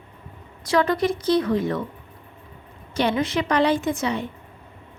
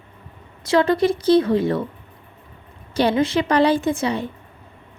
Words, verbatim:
চটকের কি হইল? কেন সে পালাইতে চায়?